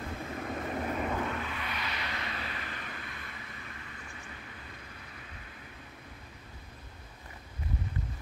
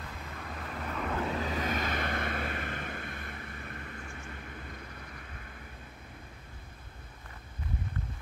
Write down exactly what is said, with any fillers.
(no speech)